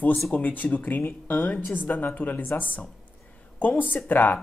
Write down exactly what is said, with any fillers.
fosse cometido o crime antes da naturalização. Como se trata